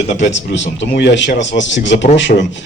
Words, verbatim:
П'ять з плюсом. Тому я ще раз вас всіх запрошую.